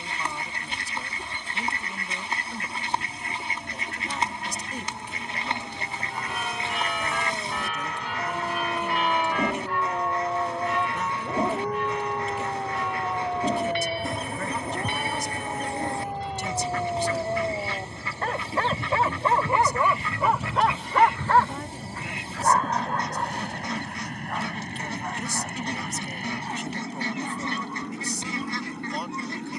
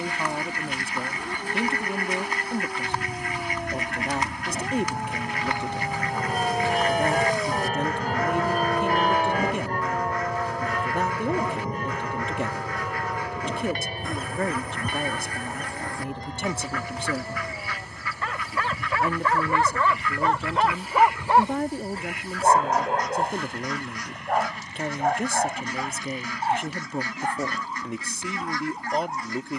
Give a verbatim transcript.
hard at the nose there, into the window and looked at it. After that, Mister Abel came and looked at it. After that, Uncle Joe and the lady came and looked at him again. And after that, they all came and looked at him together. The Kid felt very much embarrassed by that and made a pretense of not observing them. He got behind the ponies of the old gentleman, and by the old gentleman's side sat the little old lady, carrying just such a nosegay as she had brought before. An exceedingly odd-looking